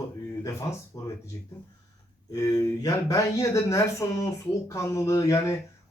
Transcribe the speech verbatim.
defans, forvet diyecektim. Ee, yani ben yine de Nelson'un soğukkanlılığı, yani